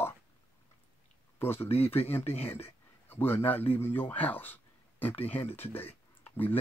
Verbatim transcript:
for us to leave here empty-handed. We're not leaving your house empty-handed today. We